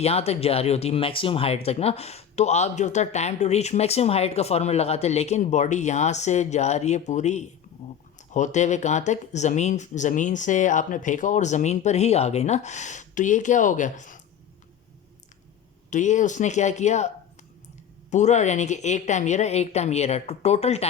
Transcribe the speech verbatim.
यहाँ तक जा रही होती है मैक्सिमम हाइट तक ना, तो आप जो होता है time to reach maximum height का फार्मूला लगाते हैं, लेकिन बॉडी यहाँ से जा रही है पूरी होते हुए कहाँ तक, ज़मीन ज़मीन से आपने फेंका और ज़मीन पर ही आ गई ना, तो ये क्या हो गया, तो ये उसने क्या किया पूरा, यानी कि एक टाइम ये रहा एक टाइम ये रहा, तो टोटल टाइम